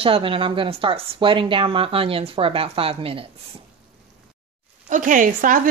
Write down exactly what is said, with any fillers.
oven, and I'm going to start sweating down my onions for about five minutes. Okay, so I've